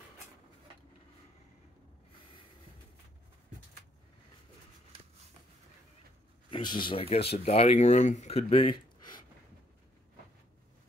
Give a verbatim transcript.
This is, I guess, a dining room, could be.